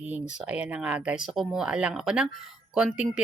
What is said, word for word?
So, ayan na nga guys. So, kumuha lang ako ng konting